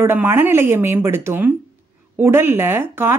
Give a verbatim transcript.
மனநிலையை மேம்படுத்தும், உடல்ல